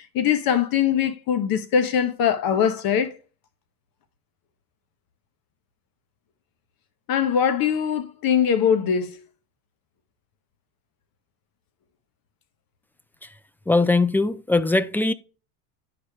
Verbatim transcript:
It is something we could discussion for hours, right? And what do you think about this? Well, thank you. Exactly.